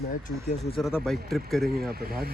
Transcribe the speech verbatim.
मैं चूतिया सोच रहा था बाइक ट्रिप करेंगे यहाँ पे।